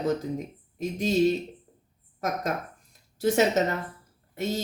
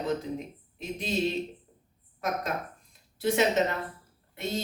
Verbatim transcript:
పోతుంది. ఇది పక్క చూసారు కదా. ఈ